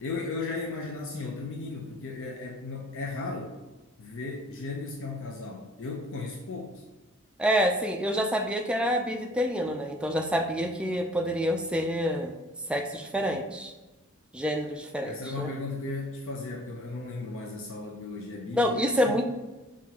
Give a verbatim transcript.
Eu, eu já ia imaginar assim, outro menino, porque é, é, não- é raro ver gêmeos que é um casal. Eu conheço poucos. É, sim, eu já sabia que era bivitelino, né? Então já sabia que poderiam ser sexos diferentes, gêneros Essa era diferentes, uma né? pergunta que eu ia te fazer, porque eu, eu não lembro mais dessa aula de biologia Não, isso é bíblica. muito.